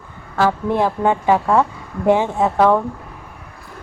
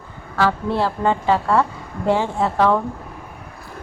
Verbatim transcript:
আপনি আপনার টাকা ব্যাঙ্ক অ্যাকাউন্ট